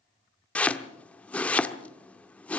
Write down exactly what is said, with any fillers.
(no speech)